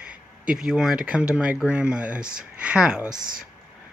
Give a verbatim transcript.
if you wanted to come to my grandma's house,